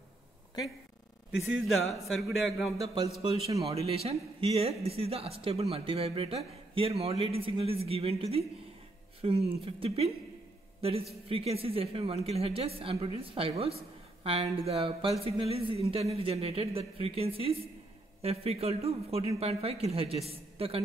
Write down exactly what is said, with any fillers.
Okay, this is the circuit diagram of the pulse position modulation. Here this is the astable multivibrator. Here modulating signal is given to the fifth pin, that is frequency is F M one kilohertz, amplitude is five volts, and the pulse signal is internally generated, that frequency is F equal to fourteen point five kilohertz. The